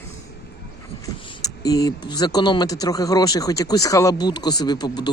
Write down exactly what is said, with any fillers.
І зекономити трохи грошей, хоч якусь халабудку собі побудувати.